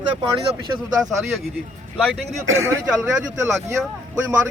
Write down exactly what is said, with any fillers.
ਤੇ ਪਾਣੀ ਦਾ ਪਿੱਛੇ ਸੁਵਿਧਾ ਸਾਰੀ ਹੈਗੀ ਜੀ। ਲਾਈਟਿੰਗ ਦੀ ਉੱਤੇ ਸਾਰੀ ਚੱਲ ਰਿਹਾ ਜੀ, ਉੱਤੇ ਲੱਗ ਗਈਆਂ ਕੁਝ ਮਾਰ